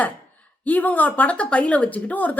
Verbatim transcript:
இவங்க படத்தை பையில வச்சுக்கிட்டு ஒருத்தர்